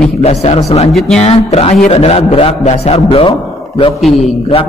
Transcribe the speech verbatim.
Dasar selanjutnya terakhir adalah gerak dasar blok blocking. Gerak